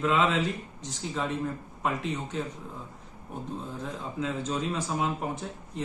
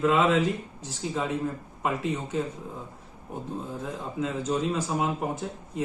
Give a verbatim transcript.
इब्रार अली, जिसकी गाड़ी में पलटी होकर अपने रजौरी में सामान पहुंचे। ये